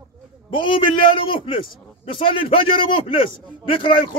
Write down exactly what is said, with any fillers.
بقوم الليل ومفلس، بصلي الفجر ومفلس، بقرأ القرآن